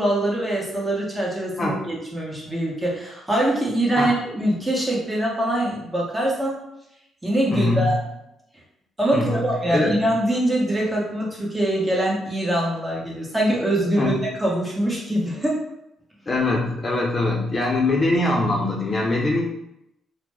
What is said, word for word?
Kuralları ve yasaları çerçevesinden Hı. geçmemiş bir ülke. Hâlbuki İran, yani, Heh. ülke şekline falan bakarsan yine Hı hı. güzel. Ama Hı hı. kıyamam yani. Evet. İran deyince direkt aklıma Türkiye'ye gelen İranlılar geliyor. Sanki Hı. özgürlüğüne kavuşmuş gibi. Evet, evet, evet. Yani medeni anlamda diyeyim. Yani medeni